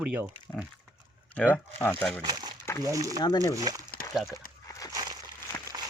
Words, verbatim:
പിടിക്കാവോ? ആ ചാക്ക് പിടിക്കാം. ഞാൻ തന്നെ പിടിക്കാം ചാക്ക്.